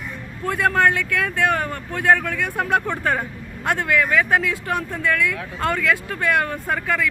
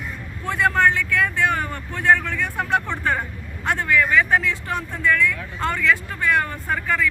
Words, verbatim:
ಪೂಜೆ ಮಾಡಲಿಕ್ಕೆ ದೇವ ಪೂಜಾರಿಗಳಿಗೆ ಸಂಬಳ ಕೊಡ್ತಾರೆ. ಅದು ವೇತನ ಇಷ್ಟು ಅಂತಂದೇಳಿ ಅವ್ರಿಗೆ ಎಷ್ಟು ಸರ್ಕಾರ